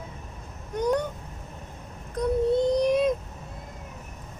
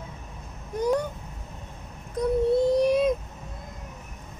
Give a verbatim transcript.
Huh? Come here.